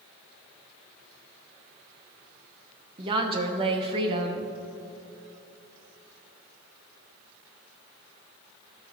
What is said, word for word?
Yonder lay freedom.